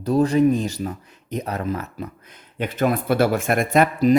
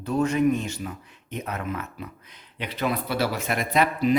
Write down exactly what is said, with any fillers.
дуже ніжно і ароматно. Якщо вам сподобався рецепт, не